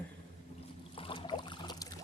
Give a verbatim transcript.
(no speech)